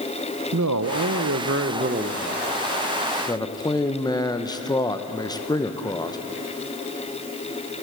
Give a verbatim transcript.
No, only a very little that a plain man's thought may spring across.